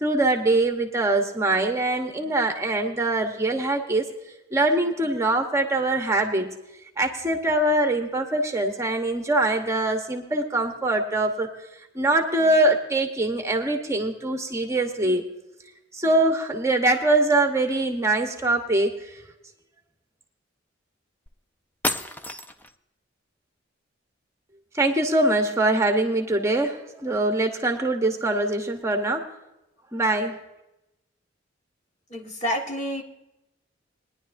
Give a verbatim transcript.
through the day with a smile, and in the end, the real hack is learning to laugh at our habits, accept our imperfections, and enjoy the simple comfort of not uh, taking everything too seriously. So, th- that was a very nice topic. Thank you so much for having me today. So, let's conclude this conversation for now. Bye. Exactly.